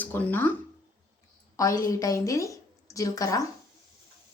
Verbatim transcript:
వేసుకున్న oil heat అయింది, జీలకర్ర